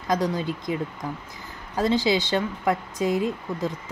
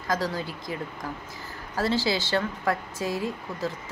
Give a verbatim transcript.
അതൊന്ന് ഉരുക്കിയെടുക്കാം. അതിനുശേഷം പച്ചരി കുതിർത്ത്